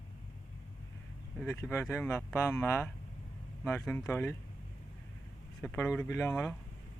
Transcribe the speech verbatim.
देखिपे बापा माँ मारुंट तली सेपट गोटे बिल आमर